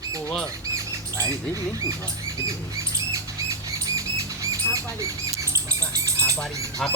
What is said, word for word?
ઓવા આઈ જઈ નહીં પૂછવા કેટલી આ પાડી આ પાડી